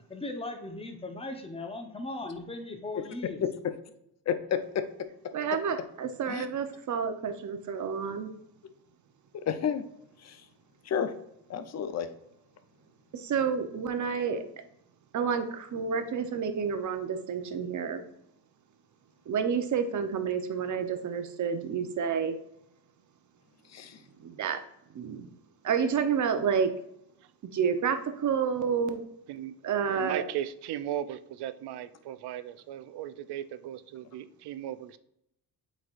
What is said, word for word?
A bit late with the information, Alan. Come on, you've been here forty years. Wait, I have a, sorry, I have a follow-up question for Alan. Sure, absolutely. So when I, Alan, correct me if I'm making a wrong distinction here. When you say phone companies, from what I just understood, you say that, are you talking about like geographical? In, uh, in my case, T-Mobile, because that's my provider. So all the data goes to the T-Mobile.